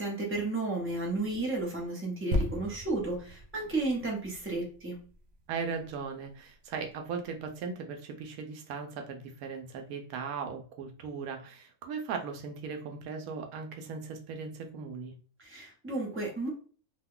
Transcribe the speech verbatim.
chiamate per nome, annuire lo fanno sentire riconosciuto, anche in tempi stretti. Hai ragione. Sai, a volte il paziente percepisce distanza per differenza di età o cultura. Come farlo sentire compreso anche senza esperienze comuni? Dunque,